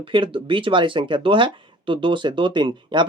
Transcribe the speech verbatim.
फिर बीच वाली संख्या दो है तो दो से दो तीन, यहाँ